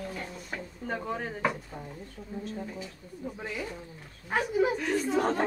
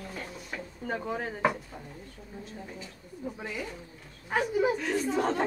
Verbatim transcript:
Nagore da će. Dobre. A zbila ste